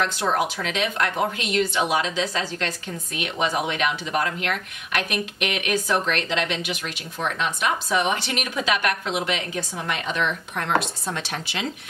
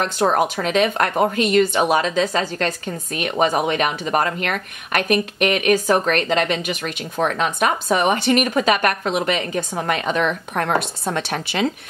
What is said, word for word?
drugstore alternative. I've already used a lot of this. As you guys can see, it was all the way down to the bottom here. I think it is so great that I've been just reaching for it nonstop. So I do need to put that back for a little bit and give some of my other primers some attention.